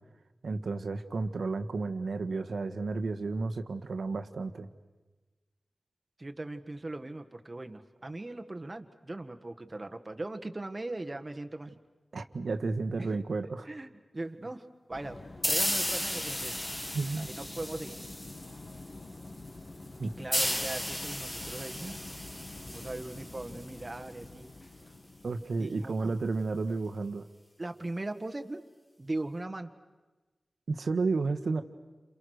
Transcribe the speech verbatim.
Entonces controlan como el nervio, o sea, ese nerviosismo se controlan bastante. Sí, yo también pienso lo mismo, porque bueno, a mí en lo personal, yo no me puedo quitar la ropa. Yo me quito una media y ya me siento mal. Ya te sientes re en cuero. Yo, no, baila, tráigame otra media porque así no podemos seguir. Y claro, ya pues, nosotros ahí no sabemos ni para dónde mirar y así. Ok, Y ¿y cómo la no, terminaron dibujando? la primera pose, dibujo una mano. Solo dibujaste una...